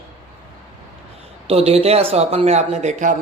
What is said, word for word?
तो द्वितीय स्वापन में आपने देखा